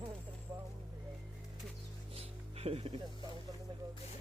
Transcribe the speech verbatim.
Trabaho mo ba? Isang taong kami nagagano.